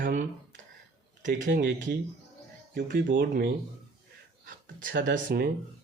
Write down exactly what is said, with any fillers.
हम देखेंगे कि यूपी बोर्ड में कक्षा दस में